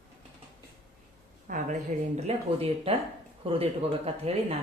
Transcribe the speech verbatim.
ಆಗಲೇ ಹೇಳಿನ್ರಲ್ಲ ಗೋಧಿ ಹಿಟ್ಟ ಹುರಿದು ಇಟ್ಕೋಬೇಕಂತ ಹೇಳಿ ನಾನು